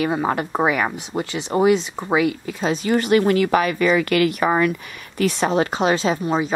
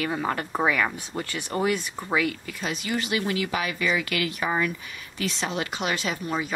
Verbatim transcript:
amount of grams, which is always great because usually when you buy variegated yarn, these solid colors have more yarn